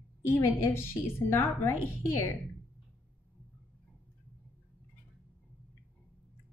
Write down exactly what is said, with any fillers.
even if she's not right here.